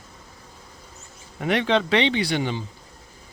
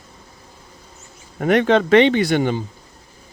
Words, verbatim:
And they've got babies in them.